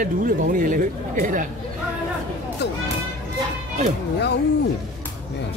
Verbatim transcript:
đủ được con này lại cái đó. Ayo, ya.